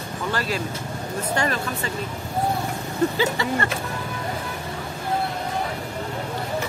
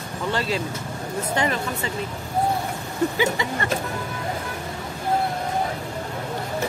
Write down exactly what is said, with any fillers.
والله جامد ويستاهل الخمسة جنيه.